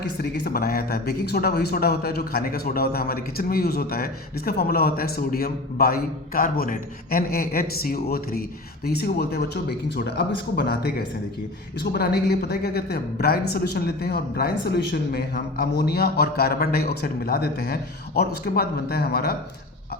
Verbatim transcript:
किस तरीके से बनाया जाता है। बेकिंग सोडा वही सोडा होता है जो खाने का सोडा होता है, हमारे किचन में यूज़ होता है, जिसका फॉर्मूला होता है sodium by carbonate N A H C O three. तो इसी को बोलते हैं बच्चों बेकिंग सोडा। अब इसको बनाते कैसे हैं, देखिए इसको बनाने के लिए पता है क्या करते हैं, ब्राइन सोल्यूशन लेते हैं और ब्राइन सोल्यूशन में हम अमोनिया और कार्बन डाइऑक्साइड मिला देते हैं और उसके बाद बनता है हमारा